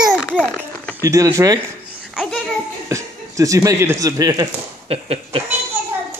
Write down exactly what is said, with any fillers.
did a trick. You did a trick? I did a... Did you make it disappear?